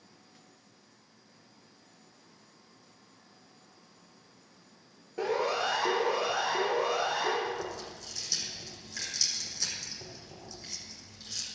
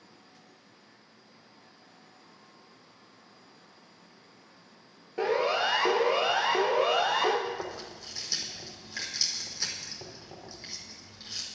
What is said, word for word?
(no speech)